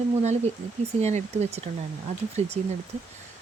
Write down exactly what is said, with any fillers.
മൂന്നാല് പീസ് ഞാൻ എടുത്ത് വെച്ചിട്ടുണ്ടായിരുന്നു. അത് ഫ്രിഡ്ജിൽ നിന്ന് എടുത്ത്